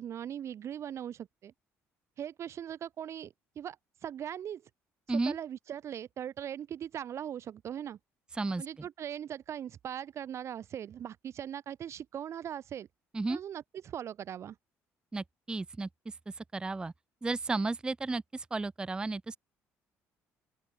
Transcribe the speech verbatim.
आणि वेगळी बनवू शकते? हे क्वेशन जर का कोणी किंवा सगळ्यांनीच हं, हं. स्वतःला विचारले, तर ट्रेंड किती चांगला होऊ शकतो, है ना? म्हणजे समजले. तो ट्रेंड जर का इन्स्पायर करणारा असेल, बाकीच्यांना काहीतरी शिकवणारा असेल, हं, तर हं. तो नक्कीच फॉलो करावा. नक्कीच, नक्कीच तसं करावा. जर समजले तर नक्कीच फॉलो करावा. नाही तर